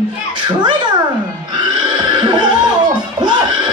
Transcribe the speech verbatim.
Trigger!